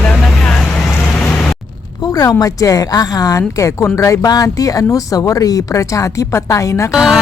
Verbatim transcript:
แล้วนะคะพวกเรามาแจกอาหารแก่คนไร้บ้านที่อนุสาวรีย์ประชาธิปไตยนะคะ